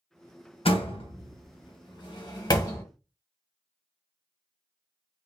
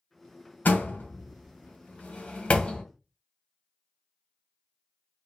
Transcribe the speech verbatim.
(no speech)